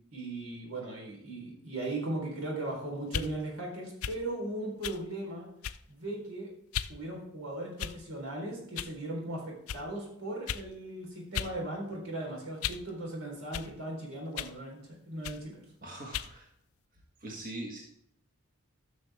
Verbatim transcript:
Y bueno, y, y, y ahí como que creo que bajó mucho el nivel de hackers, pero hubo un problema de que hubieron jugadores profesionales que se vieron como afectados por el sistema de ban porque era demasiado estricto, entonces pensaban que estaban chileando cuando no eran, no eran cheaters. Pues sí, sí.